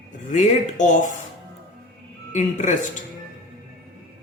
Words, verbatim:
rate of interest